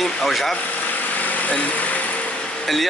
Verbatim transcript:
او شعب اليوم